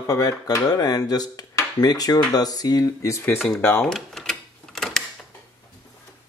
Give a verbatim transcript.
alphabet color, and just make sure the seal is facing down.